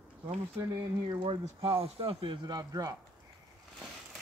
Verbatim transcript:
So I'm gonna send it in here where this pile of stuff is that I've dropped.